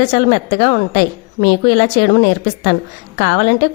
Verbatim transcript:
చాలా మెత్తగా ఉంటాయి. మీకు ఇలా చేయడం నేర్పిస్తాను. కావాలంటే